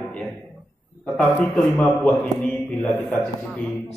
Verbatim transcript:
ya. Tetapi kelima buah ini bila kita cicipi